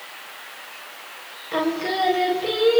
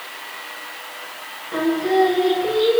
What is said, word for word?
Uncle